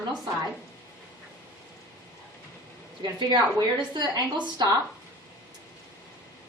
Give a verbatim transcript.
side. So you got to figure out where does the angle stop.